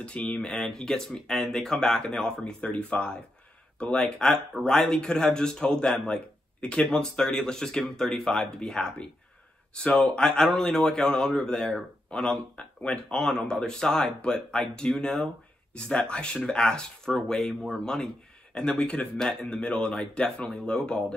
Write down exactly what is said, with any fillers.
the team, and he gets me, and they come back and they offer me thirty-five. But like, I, Riley could have just told them, like, the kid wants thirty, let's just give him thirty-five to be happy. So I, I don't really know what going on over there on, on went on on the other side, but I do know is that I should have asked for way more money, and then we could have met in the middle, and I definitely lowballed it.